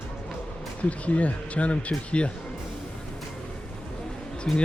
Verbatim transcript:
Türkiye, canım Türkiye.